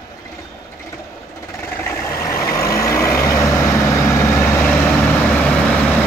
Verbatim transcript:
(no speech)